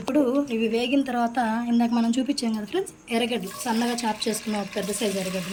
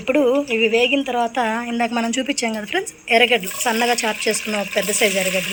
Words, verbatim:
ఇప్పుడు ఇవి వేగిన తర్వాత ఇందాక మనం చూపించాం కదా ఫ్రెండ్స్, ఎర్రగడ్డలు సన్నగా చాప్ చేసుకున్న ఒక పెద్ద సైజు ఎర్రగడ్డలు